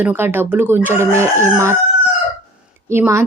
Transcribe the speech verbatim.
కనుక డబ్బులు గుంచడమే ఈ మా ఈ మా